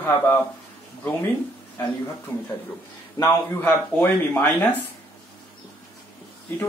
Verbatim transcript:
have a bromine and you have two methyl group. Now you have O M e minus,